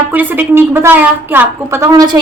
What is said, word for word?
आपको जैसे टेक्निक बताया कि आपको पता होना चाहिए